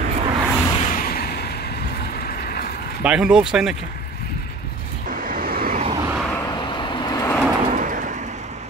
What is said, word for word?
भाइ hun रोप छैन क्या